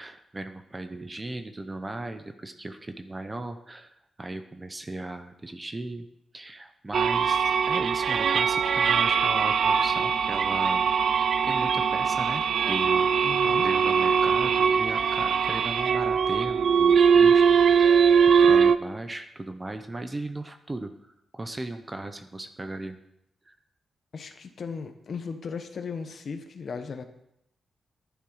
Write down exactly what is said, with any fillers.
vendo meu pai dirigindo e tudo mais, depois que eu fiquei de maior, aí eu comecei a dirigir. Mas é isso, mano, eu conheci aqui também, acho que é uma ótima opção, porque ela tem muita peça, né, de, dentro do mercado, e a querendo não barateia os custos, é baixo e tudo mais. Mas e no futuro? Qual seria um carro assim que você pegaria? Acho que tam, no futuro acho que teria um Civic, já já era